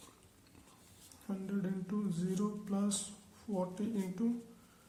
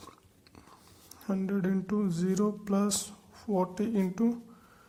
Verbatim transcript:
one hundred into zero plus forty into